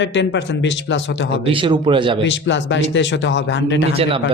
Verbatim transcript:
ten percent বিশ plus হতে হবে, বিশের উপরে যাবে, বিশ প্লাস বাইশ তেইশ হতে হবে, হান্ড্রেড নিচে নামবে